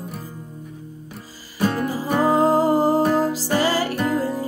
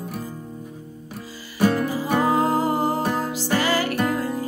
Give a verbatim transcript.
in hopes that you and